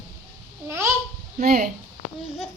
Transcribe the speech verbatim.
Ne? Ne?